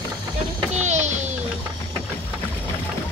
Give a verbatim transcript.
Kencing.